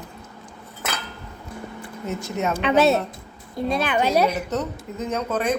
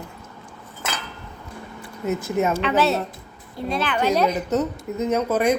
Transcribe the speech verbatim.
ഇച്ചിരി അവൽ എടുത്തു. ഇത് ഞാൻ കുറേ